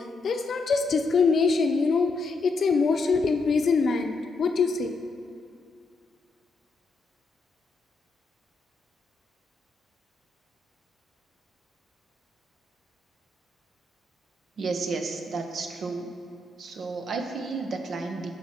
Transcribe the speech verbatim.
That's not just discrimination, you know, it's emotional imprisonment. What do you say? Yes, yes, that's true. So I feel that line